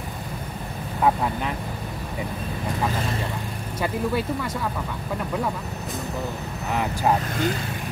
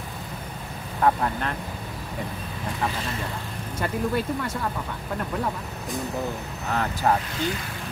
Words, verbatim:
Tabanan dan Tabanan ya Pak. Jatiluwe itu masuk apa Pak? Penebel apa? Penebel. Ah, Jati